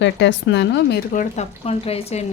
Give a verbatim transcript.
పెట్టేస్తున్నాను. మీరు కూడా తప్పకుండా ట్రై చేయండి.